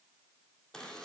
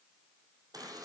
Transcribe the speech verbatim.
(no speech)